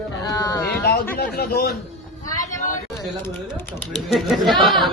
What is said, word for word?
हे डाव दिला तुला दोन